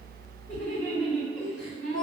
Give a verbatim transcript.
(no speech)